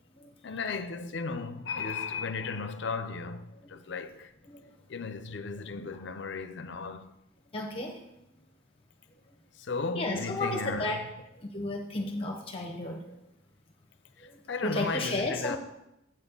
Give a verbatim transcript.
And I just, you know, I just went into nostalgia. It was like, you know, just revisiting those memories and all. Okay. So, Yeah, so what anything, is it uh, that you were thinking of childhood? I don't Would know, like to I share visited some? a,